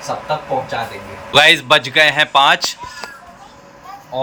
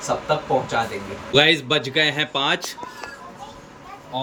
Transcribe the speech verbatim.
सब तक पहुंचा देंगे। गाइस बज गए हैं पाँच